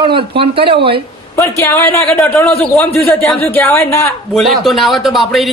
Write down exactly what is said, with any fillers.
phone કર્યો હોય પણ કહેવાય ના કે ડટોનો શું કોમ થયું છે તેમ શું કહેવાય ના બોલે તો ના હોય તો બાપડે